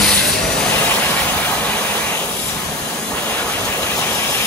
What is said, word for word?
(no speech)